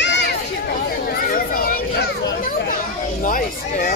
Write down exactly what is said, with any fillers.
Nice, man.